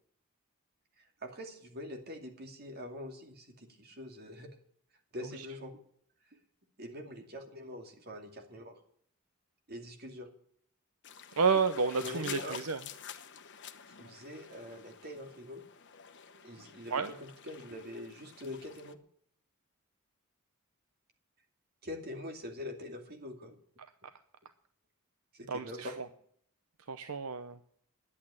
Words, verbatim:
Après, si tu voyais la taille des P C avant aussi, c'était quelque chose, heu, d'assez Oui. bluffant et même les cartes mémoire aussi, enfin les cartes mémoire, les disques durs. Ouais, ouais, bah, on a J'en tout ai vu un, miniaturisé, hein. il faisait, heu, la taille d'un frigo. Il s il avait Ouais. pas beaucoup de place, il avait juste, heu, quatre émaux. quatre émaux et ça faisait la taille d'un frigo, quoi. Non, C'était mais c'était fou. marrant. Franchement, heu